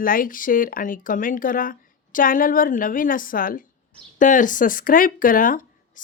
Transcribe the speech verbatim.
Like, share आणि comment करा. चॅनलवर नवीन असाल तर सबस्क्राईब करा.